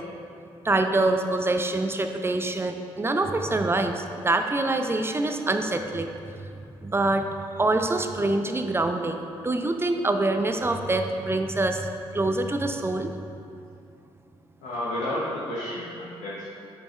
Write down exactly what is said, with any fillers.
Titles, possessions, reputation, none of it survives. That realization is unsettling, but also strangely grounding. Do you think awareness of death brings us closer to the soul? Uh, without a question, death